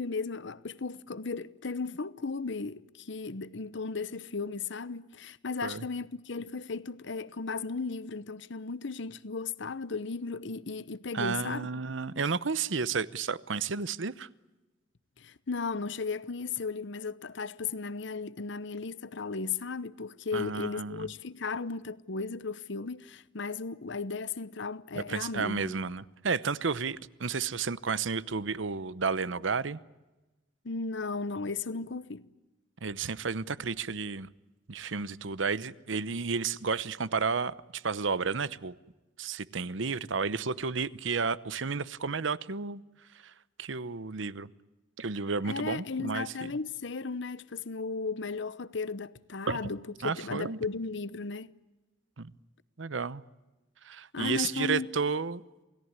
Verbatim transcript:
mesmo, tipo, ficou- vir- teve um fã-clube que, em torno desse filme, sabe? Mas eu acho que É. também é porque ele foi feito é, com base num livro, então tinha muita gente que gostava do livro e, e- e pegou, sabe? Ah, eu não conhecia. Você você conhecia desse livro? Não, não cheguei a conhecer o livro, mas eu tá, tá, tipo assim, na minha, li- na minha lista pra ler, sabe? Porque eles Ah, modificaram muita coisa pro filme, mas o- a ideia central é, é é a princ- é a mesma. mesma, né? É, tanto que eu vi, não sei se você conhece no YouTube o Dale Nogari. Não, não, esse eu nunca ouvi. Ele sempre faz muita crítica de, de filmes e tudo. Aí ele, ele, ele gosta de comparar, tipo, as obras, né? Tipo, se tem livro e tal. Aí ele falou que o, li, que a- o filme ainda ficou melhor que o, que o livro. Que o livro é muito bom, É, eles mas até que... venceram, né? Tipo assim, o melhor roteiro adaptado, porque Ah, tipo, foi? adaptou de um livro, né? Hum, legal. Ai, E esse mas falando. diretor.